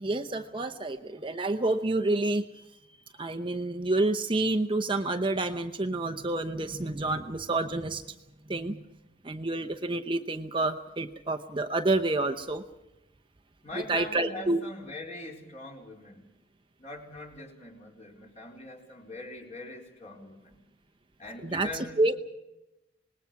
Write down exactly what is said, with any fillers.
Yes, of course I did. And I hope you really, I mean, you'll see into some other dimension also in this misogy- misogynist thing. And you'll definitely think of it of the other way also, My which I family try has to. some very strong women. Not not just my mother. My family has some very very strong women. And That's a even great.